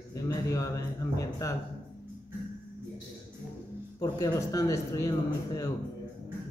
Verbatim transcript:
de medio ambiental, porque lo están destruyendo muy feo.